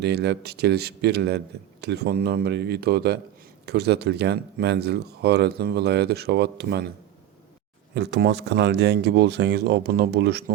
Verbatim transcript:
deyilib tikilish beriladi. Telefon nomeri videoda ko'rsatilgan. Manzil Xorazm viloyati Shovot tumani. Iltimos kanalga yangi bo'lsangiz obuna bo'lishni